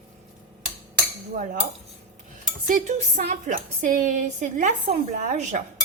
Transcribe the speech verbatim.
Voilà. C'est tout simple, c'est de l'assemblage.